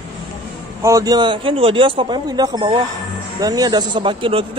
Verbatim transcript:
Kalau dia kan juga dia stopnya pindah ke bawah. Dan ini ada sesebaki dua titik.